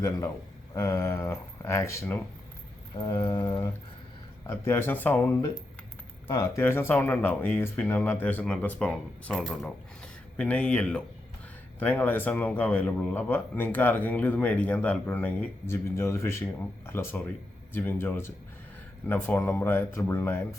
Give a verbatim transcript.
ഇതുണ്ടാവും, ആക്ഷനും അത്യാവശ്യം സൗണ്ട് ആ അത്യാവശ്യം സൗണ്ട് ഉണ്ടാവും. ഈ സ്പിന്നറിന് അത്യാവശ്യം നല്ല സൗണ്ട് സൗണ്ട് ഉണ്ടാവും. പിന്നെ ഈ യെല്ലോ, ഇത്രയും കളേഴ്സാണ് നമുക്ക് അവൈലബിൾ ഉള്ളത്. അപ്പോൾ നിങ്ങൾക്ക് ആർക്കെങ്കിലും ഇത് മേടിക്കാൻ താല്പര്യമുണ്ടെങ്കിൽ ജിബിൻ ജോർജ് ഫിഷിംഗ് അല്ല സോറി ജിബിൻ ജോർജ് എൻ്റെ ഫോൺ നമ്പറായ ത്രിബിൾ നയൻ